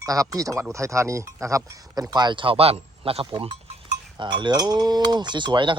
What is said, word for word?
นะครับที่จังหวัดอุทัยธานีนะครับเป็นควายชาวบ้านนะครับผมเหลืองสวยๆนะครับ